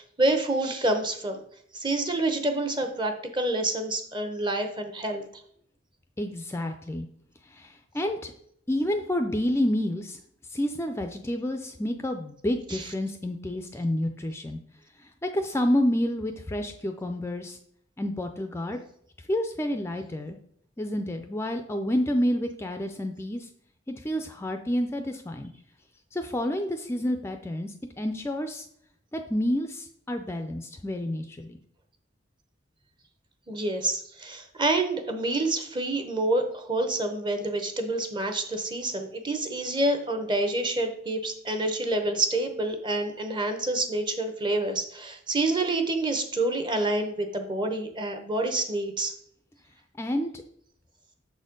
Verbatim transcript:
where food comes from. Seasonal vegetables have practical lessons in life and health. Exactly. And even for daily meals, seasonal vegetables make a big difference in taste and nutrition. Like a summer meal with fresh cucumbers and bottle gourd, it feels very lighter, isn't it? While a winter meal with carrots and peas, it feels hearty and satisfying. So, following the seasonal patterns, it ensures that meals are balanced very naturally. Yes, and meals feel more wholesome when the vegetables match the season. It is easier on digestion, keeps energy levels stable, and enhances natural flavors. Seasonal eating is truly aligned with the body uh, body's needs. And